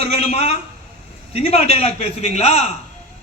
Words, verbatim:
வேணுமா? Cinema dialogue பேசுவீங்களா?